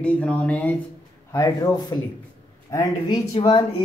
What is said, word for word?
It is known as hydrophilic. And which one is